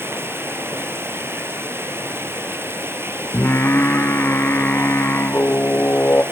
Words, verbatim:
(no speech)